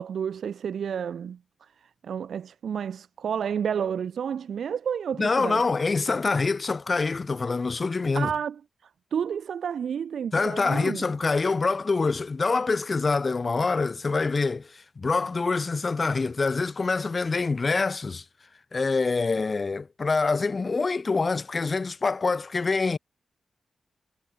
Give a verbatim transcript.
do Urso aí seria... É, um, é tipo uma escola, é em Belo Horizonte mesmo ou em outra Não, cidade? não, é em Santa Rita, Sapucaí, que eu estou falando, no sul de Minas. Ah, tudo em Santa Rita, Santa Rita, então. Sapucaí é o Broco do Urso. Dá uma pesquisada aí uma hora, você vai ver Broco do Urso em Santa Rita. Às vezes começa a vender ingressos é, para assim, muito antes, porque eles vendem os pacotes, porque vem